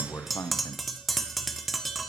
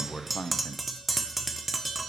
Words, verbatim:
Word of Science.